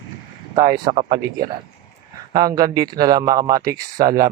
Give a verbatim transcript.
tayo sa kapaligiran. Hanggang dito na lang mga kamatiks. Salamat.